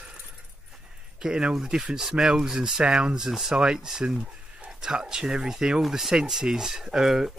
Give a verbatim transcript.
getting all the different smells and sounds and sights and touch and everything. All the senses are